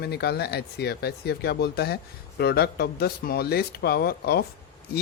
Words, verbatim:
में निकालना है H C F. H C F क्या बोलता है? Product of the smallest power of